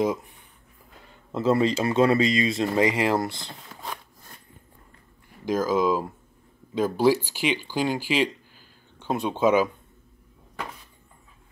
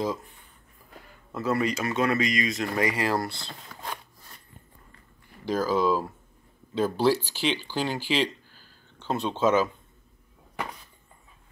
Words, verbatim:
I'm gonna be I'm gonna be using Mayhem's their um their Blitz kit, cleaning kit. Comes with quite a